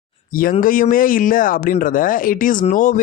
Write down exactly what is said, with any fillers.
எங்கேயுமே இல்லை அப்படின்றத இட் இஸ் நோ